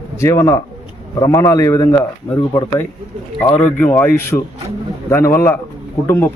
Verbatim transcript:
జీవన ప్రమాణాలు ఏ విధంగా మెరుగుపడతాయి, ఆరోగ్యం, ఆయుష్, దానివల్ల కుటుంబ